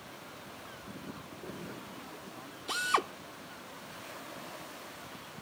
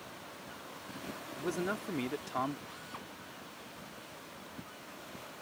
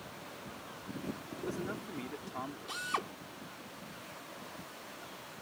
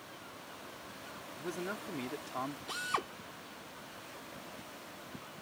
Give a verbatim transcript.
It was enough for me that Tom